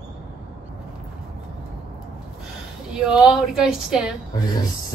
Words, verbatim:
いいよ、折り返し地点。折り返し地点。